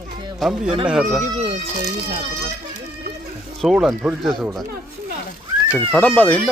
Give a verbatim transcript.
தம்பி என்ன சோழன் பொரிச்ச சோழன். சரி படம் பார்த்து என்ன